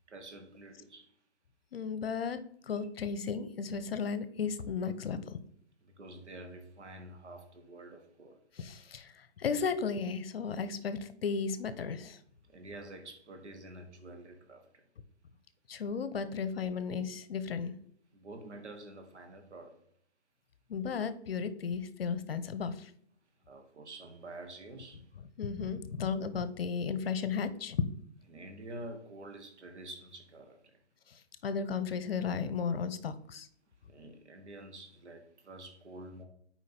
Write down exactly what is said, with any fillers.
possibilities Mm, but gold tracing in Switzerland is next level. because they refine half the world of gold. Exactly, so expect these matters. India's expertise in a jewelry crafting. True, but refinement is different. Both matters in the final product. But purity still stands above. Uh, for some buyers, yes. Mm-hmm. Talk about the inflation hedge. In India, gold is traditional security. Other countries rely more on stocks. Uh, Indians like trust gold more.